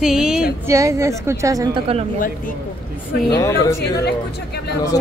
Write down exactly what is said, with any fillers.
Sí, ya se escucha acento colombiano. Sí. No, pero es que no le escucho que habla.